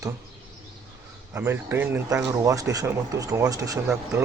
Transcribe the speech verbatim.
ಆಮೇಲೆ ಟ್ರೈನ್ ನಿಂತಾಗ ರೋವಾ ಸ್ಟೇಷನ್ ಮತ್ತು ರೋವಾ ಸ್ಟೇಷನ್ದಾಗ